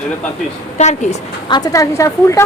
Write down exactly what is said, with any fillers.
এটা Turkish Turkish আচ্ছা Turkish আর ফুলটা